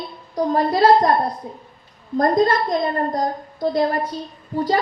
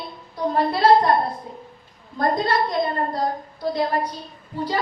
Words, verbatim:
तो मंदिरात जात असते. मंदिरात गेल्यानंतर तो देवाची पूजा